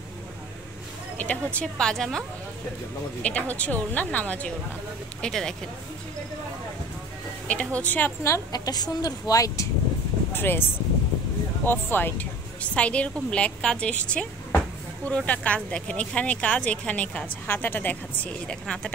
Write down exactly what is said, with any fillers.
এটা হচ্ছে পাজামা, এটা হচ্ছে ওড়না, নামাজি ওড়না। এটা দেখেন, এটা হচ্ছে আপনার একটা সুন্দর হোয়াইট ড্রেস, অফ হোয়াইট, সাইডে এরকম ব্ল্যাক কাজ এসছে, পুরোটা কাজ দেখেন, এখানে কাজ এখানে কাজ। হাতাটা দেখাচ্ছি, এই দেখেন হাতাটা